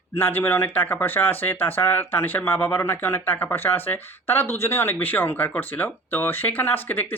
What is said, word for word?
নাজিমের অনেক টাকা পয়সা আছে, তাছাড়া তানিশের মা বাবারও নাকি অনেক টাকা পয়সা আছে, তারা দুজনেই অনেক বেশি অহংকার করছিল। তো সেখানে আজকে দেখতে